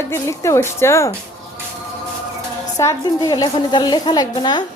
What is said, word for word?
লিখতে বসছো? সাত দিন থেকে লেখনি, তাহলে লেখা লাগবে না?